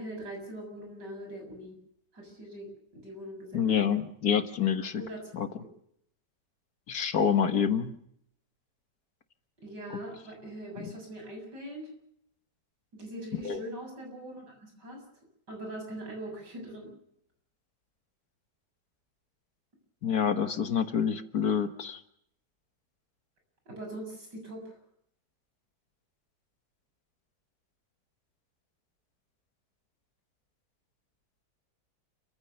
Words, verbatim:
eine Dreizimmerwohnung nahe der Uni. Hatte ich dir die, die Wohnung gesagt? Ja, die hast du mir geschickt. Warte. Ich schaue mal eben. Ja, we weißt du, was mir einfällt? Die sieht richtig schön aus, der Wohnung, alles passt, aber da ist keine Einbauküche drin. Ja, das ist natürlich blöd. Aber sonst ist die top.